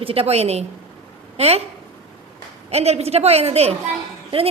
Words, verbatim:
ഏൽപ്പിച്ചിട്ടാ പോയെന്നേ ഏ എന്ത് ഏൽപ്പിച്ചിട്ടാ പോയെന്നത്?